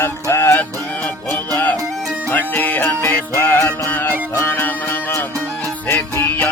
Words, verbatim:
Swala